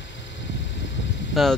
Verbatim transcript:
Uh,